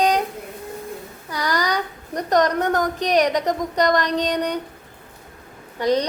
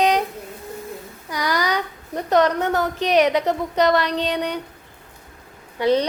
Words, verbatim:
ആ ഒന്ന് തുറന്ന് നോക്കിയേ ഏതൊക്കെ ബുക്കാ വാങ്ങിയേന്ന്. നല്ല